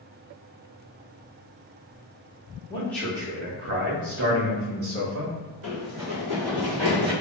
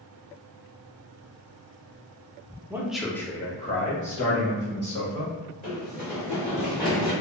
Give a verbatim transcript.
"What church rate?" I cried, starting up from the sofa.